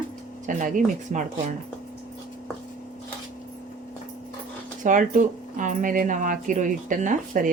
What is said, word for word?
ಚೆನ್ನಾಗಿ ಮಿಕ್ಸ್ ಮಾಡ್ಕೊಳ್ಳೋಣ. ಸಾಲ್ಟು ಆಮೇಲೆ ನಾವು ಹಾಕಿರೋ ಹಿಟ್ಟನ್ನು ಸರಿಯಾಗಿ